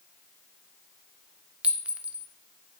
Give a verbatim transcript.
(no speech)